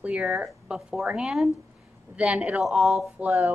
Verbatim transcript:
clear beforehand, then it'll all flow